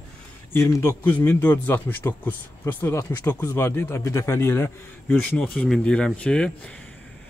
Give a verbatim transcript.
yirmi dokuz min dörd yüz altmış dokuz. Burası da altmış dokuz var deyil. Bir dəfəlik elə yürüşünü otuz min deyirəm ki.